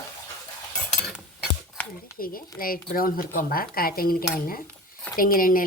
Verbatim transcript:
ಹೀಗೆ light brown ಹುರ್ಕೊಂಬ ಕಾಯಿ ತೆಂಗಿನಕಾಯಿನ ತೆಂಗಿನ ಎಣ್ಣೆ